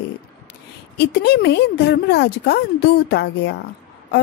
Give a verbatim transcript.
इतने में धर्मराज का दूत आ गया और